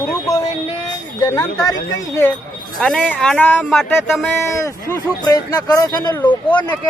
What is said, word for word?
ગુરુ ગોવિંદની જન્મ તારીખ કઈ છે અને આના માટે તમે શું શું પ્રયત્ન કરો છો ને લોકોને કે